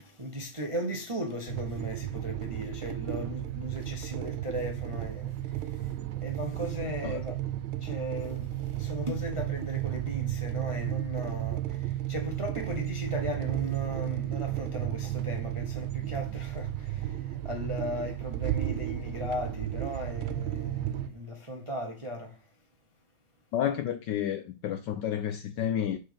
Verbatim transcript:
un distur- è un disturbo secondo me, si potrebbe dire, cioè l'uso eccessivo del telefono e, e van cose, va, cioè, sono cose da prendere con le pinze, no? E non, cioè purtroppo i politici italiani non, non affrontano questo tema, pensano più che altro al, ai problemi degli immigrati, però è da affrontare, chiaro. Ma anche perché per affrontare questi temi